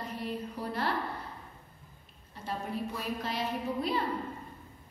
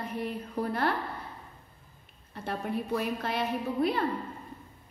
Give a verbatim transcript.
आहे, हो ना? आता आपण ही पोएम काय आहे बघूया.